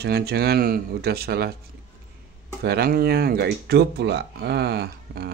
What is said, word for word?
Jangan-jangan udah salah barangnya, nggak hidup pula. Ah, nah.